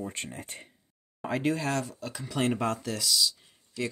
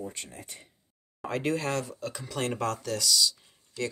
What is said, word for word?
Fortunate. I do have a complaint about this vehicle.